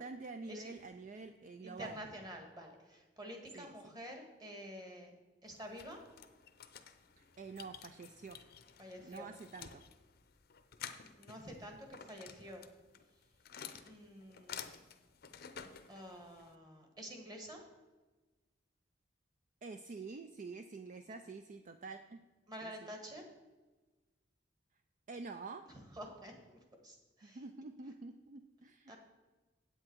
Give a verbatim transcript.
importante a nivel, a nivel eh, global. Internacional, vale. Política, sí, mujer, sí. Eh, ¿está viva? Eh, no, falleció. Falleció. No hace tanto. No hace tanto que falleció. Mm, uh, ¿Es inglesa? Eh, sí, sí, es inglesa, sí, sí, total. ¿Margaret sí. Thatcher? Eh, no. Joder, pues.